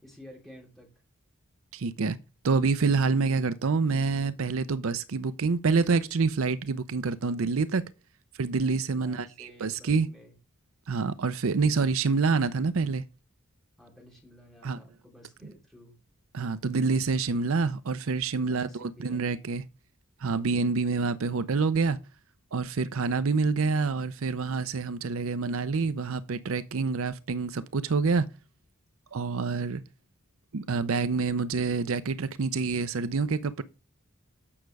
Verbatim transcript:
इस ईयर के एंड तक। ठीक है। तो अभी फ़िलहाल मैं क्या करता हूँ, मैं पहले तो बस की बुकिंग, पहले तो एक्चुअली फ़्लाइट की बुकिंग करता हूँ दिल्ली तक, फिर दिल्ली से हाँ मनाली बस सेम की। बस में। हाँ, और फिर नहीं, सॉरी, शिमला आना था ना पहले। हाँ पहले शिमला जाना हाँ। है हमको बस के थ्रू। हाँ, तो दिल्ली से शिमला, और फिर शिमला वहाँ से दो भी दिन रह के, हाँ, बी एन बी में वहाँ पे होटल हो गया, और फिर खाना भी मिल गया, और फिर वहाँ से हम चले गए मनाली, वहाँ पे ट्रैकिंग राफ्टिंग सब कुछ हो गया। और अ, बैग में मुझे जैकेट रखनी चाहिए, सर्दियों के कपड़े।